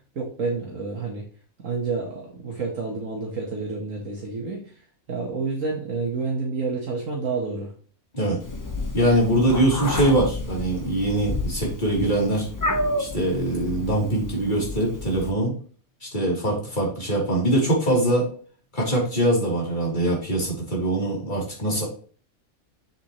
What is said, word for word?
Yok ben e, hani anca bu fiyata aldım aldığım fiyata veriyorum neredeyse gibi. Ya o yüzden e, güvendiğim bir yerle çalışman daha doğru. Evet. Yani burada diyorsun şey var, hani yeni sektöre girenler işte e, dumping gibi gösterip telefonu işte farklı farklı şey yapan. Bir de çok fazla kaçak cihaz da var herhalde ya piyasada, tabii onu artık nasıl